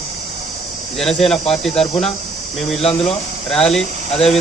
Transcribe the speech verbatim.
Janasena party తరఫున మేము ఇల్లందులో rally అదే